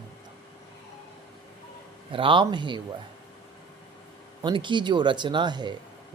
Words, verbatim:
राम ही वह, उनकी जो रचना है